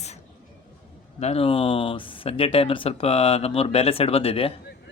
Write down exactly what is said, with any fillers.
ನಾನು ಸಂಜೆ ಟೈಮಲ್ಲಿ ಸ್ವಲ್ಪ ನಮ್ಮೂರು ಬೇಲೆ ಸೈಡ್ ಬಂದಿದ್ದೆ.